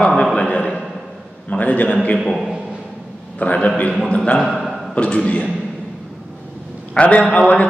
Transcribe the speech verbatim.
Haram dipelajari. Makanya jangan kepo terhadap ilmu tentang perjudian. Ada yang awalnya